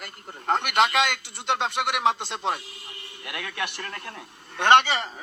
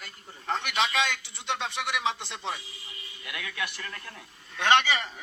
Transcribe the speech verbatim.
আমি ঢাকায় একটু জুতার ব্যবসা করে মাদ্রাসায় পড়াই। এর আগে কি আসছিলেন এখানে? এর আগে